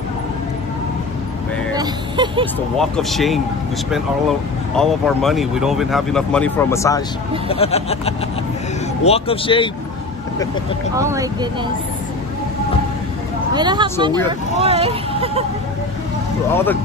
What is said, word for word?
Man, it's the walk of shame. We spent all of, all of our money. We don't even have enough money for a massage. Walk of shame. Oh my goodness. We don't have so money for. For all the